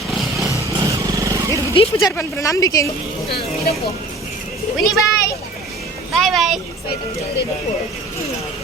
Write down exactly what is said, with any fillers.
தீப பூஜை பண்ற நம்பிக்கை போ. பாய் பாய் பாய் பாய்.